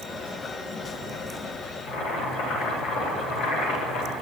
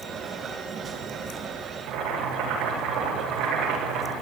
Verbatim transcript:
(no speech)